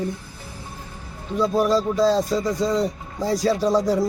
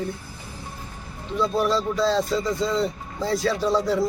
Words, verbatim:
तुझा पोरगा कुठं आहे असं तसं माझ्या शर्टाला धरणं